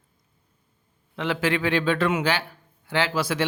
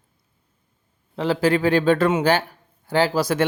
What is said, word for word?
நல்ல பெரிய பெரிய பெட்ரூமுங்க, ரேக் வசதி